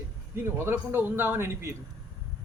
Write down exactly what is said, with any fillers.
దీన్ని వదలకుండా ఉందామని అనిపించదు.